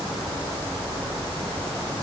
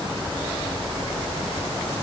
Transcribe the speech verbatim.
(no speech)